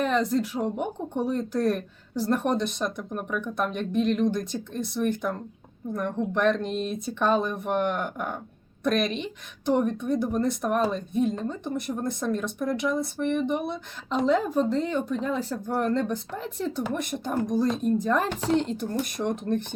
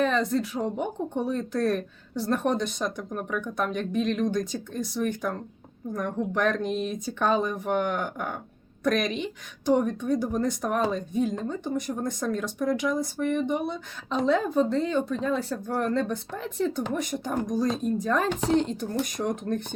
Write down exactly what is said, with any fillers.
З іншого боку, коли ти знаходишся, типу, наприклад, там, як білі люди із своїх там, не знаю, губерній тікали в а, прерії, то, відповідно, вони ставали вільними, тому що вони самі розпоряджали своєю долею, але вони опинялися в небезпеці, тому що там були індіанці і тому що от у них всі